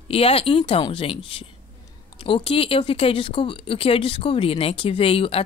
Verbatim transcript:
E a, então, gente, o que eu fiquei descob... o que eu descobri, né, que veio a